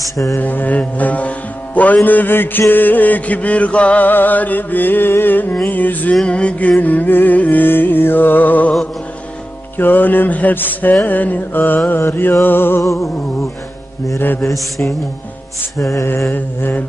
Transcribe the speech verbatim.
sen. Boynu bükük bir garibim, yüzüm gülmüyor. Gönlüm hep seni arıyor, neredesin sen?